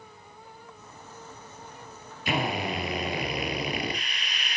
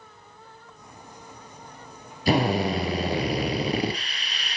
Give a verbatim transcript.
(no speech)